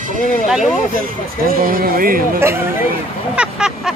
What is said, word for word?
Lalu